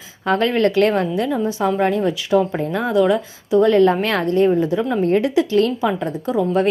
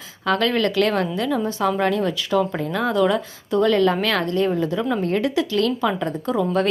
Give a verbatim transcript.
அகல் விளக்குலேயே வந்து நம்ம சாம்பிராணி வச்சுட்டோம் அப்படின்னா அதோட துகள் எல்லாமே அதிலே விழுந்துடும். நம்ம எடுத்து க்ளீன் பண்ணுறதுக்கு ரொம்பவே